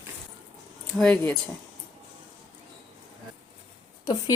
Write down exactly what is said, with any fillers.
হয়ে গিয়েছে। তো